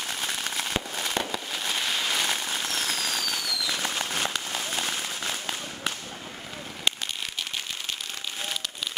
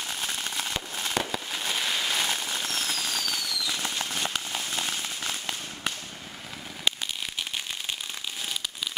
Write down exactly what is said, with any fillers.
(no speech)